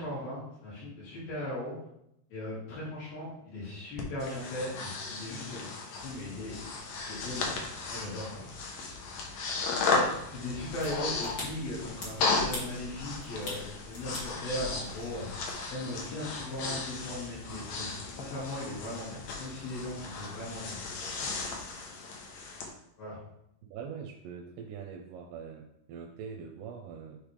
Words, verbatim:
cent vingt, c'est un film de super-héros. Et euh, très franchement, il est super bien fait. Il est juste fou, mais il est, il est énorme. Moi, j'adore ça. C'est des super-héros qui liguent contre un super maléfique euh, venir sur Terre, en gros, euh, même bien souvent défendre les métiers. Sincèrement, il est vraiment, même s'il est long, c'est vraiment. Voilà. Vraiment, je peux très bien aller voir, euh, le noter, le voir. euh,